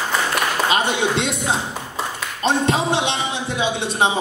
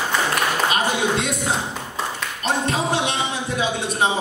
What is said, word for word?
आज यो देशमा अन्ठाउन्न लाख मान्छेले अघिल्लो चुनावमा